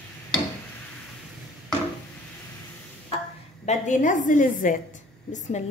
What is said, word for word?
بدي نزل الزيت. بسم الله.